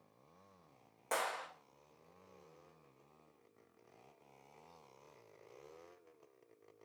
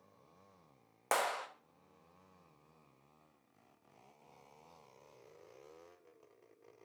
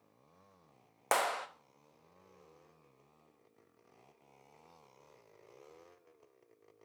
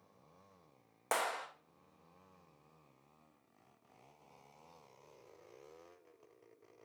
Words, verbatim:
(no speech)